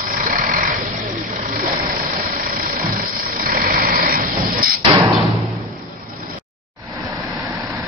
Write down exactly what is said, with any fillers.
(no speech)